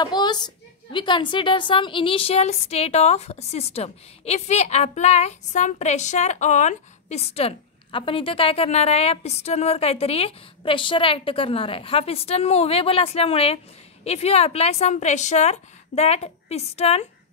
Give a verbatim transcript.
Suppose we consider some initial state of system. If we apply some pressure on piston, आपण इथे काय करणार आहे, या पिस्टन वर काहीतरी प्रेशर ऍक्ट करणार आहे. हा पिस्टन मूवेबल असल्यामुळे if you apply some pressure, that piston